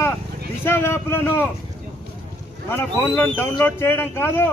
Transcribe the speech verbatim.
దిశ యాప్లను మన ఫోన్లో డౌన్లోడ్ చేయడం కాదు.